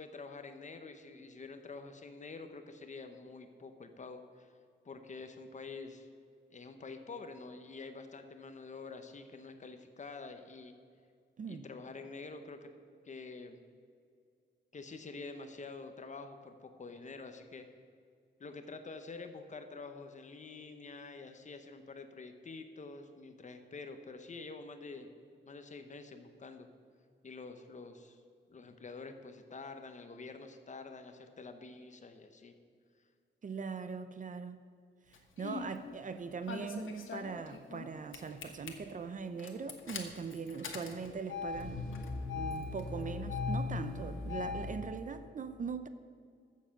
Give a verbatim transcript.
de trabajar en negro y si, y si hubiera un trabajo así en negro, creo que sería muy poco el pago, porque es un país, es un país pobre, ¿no? Y hay bastante mano de obra así que no es calificada y, y Mm. trabajar en negro creo que, que, que sí sería demasiado trabajo por poco dinero, así que lo que trato de hacer es buscar trabajos en línea y así hacer un par de proyectitos mientras espero, pero sí, ya llevo más de, más de seis meses buscando y los, los, los empleadores pues se tardan, el gobierno se tarda en hacerte las visas y así. Claro, claro. No, a- aquí Cuando se te también extraña. para, para, o sea, las personas que trabajan en negro eh, también usualmente les pagan un poco menos, no tanto, la- la- en realidad no, no